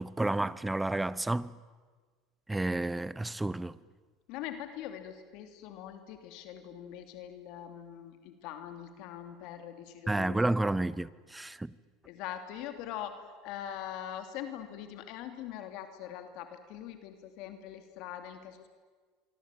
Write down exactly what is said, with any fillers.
con la macchina o la ragazza. È assurdo. No, ma infatti io vedo spesso molti che scelgono invece il, um, il van, il camper, decidono Eh, quello è di... ancora meglio. Esatto, io però eh, ho sempre un po' di timore, e anche il mio ragazzo in realtà, perché lui pensa sempre alle strade, nel caso